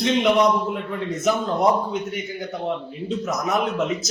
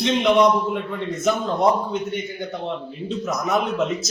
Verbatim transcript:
ముస్లిం నవాబుకున్నటువంటి నిజాం నవాబుకు వ్యతిరేకంగా తమ నిండు ప్రాణాలను బలిచ్చారు.